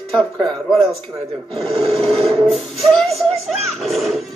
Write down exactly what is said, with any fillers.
Tough crowd. What else can I do?